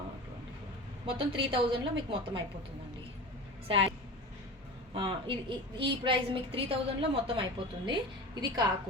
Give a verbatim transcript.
మొత్తం త్రీ థౌజండ్లో మీకు మొత్తం అయిపోతుందండి శారీ. ఇది ఈ ప్రైస్ మీకు త్రీ థౌజండ్లో మొత్తం అయిపోతుంది. ఇది కాకు